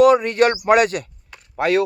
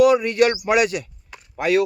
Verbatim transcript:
Result મળે છે ભાઈઓ।